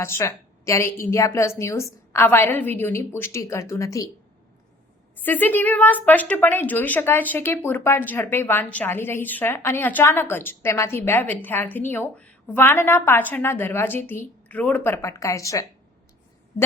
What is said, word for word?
ત્યારે India plus news આ viral વિડીયોની પુષ્ટિ કરતું નથી. સીસીટીવીમાં સ્પષ્ટપણે જોઈ શકાય છે કે પૂરપાટ ઝડપે વાન ચાલી રહી છે અને અચાનક જ તેમાંથી બે વિદ્યાર્થીનીઓ વાનના પાછળના દરવાજેથી રોડ પર પટકાય છે.